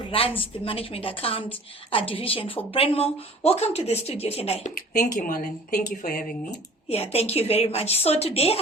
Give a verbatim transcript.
runs the management account uh, division for Brandmore. Welcome to the studio tonight. Thank you, Marlon. Thank you for having me. Yeah, thank you very much. So today